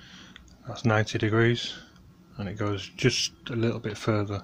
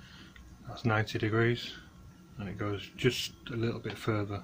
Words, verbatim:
That's ninety degrees, and it goes just a little bit further.